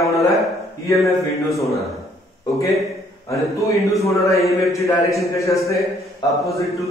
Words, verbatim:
होणार आहे EMF induce होणार आहे. ओके, आणि तो इंड्यूस होणारा ईएमएफ ची डायरेक्शन कशी असते, अपोजिट टू